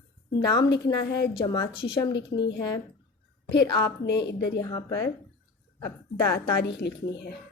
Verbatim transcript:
नाम लिखना है, जमात शीशम लिखनी है, फिर आपने इधर यहाँ पर अब तारीख़ लिखनी है।